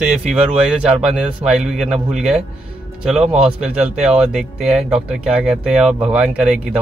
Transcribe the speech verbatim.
तो ये फीवर हुआ है तो चार पाँच दिन से स्माइल भी करना भूल गए। चलो हम हॉस्पिटल चलते हैं और देखते हैं डॉक्टर क्या कहते हैं, और भगवान करे कि